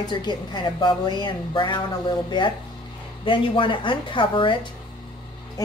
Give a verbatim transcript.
Are getting kind of bubbly and brown a little bit. Then you want to uncover it